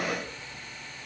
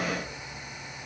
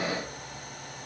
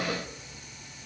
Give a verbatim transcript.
(no speech)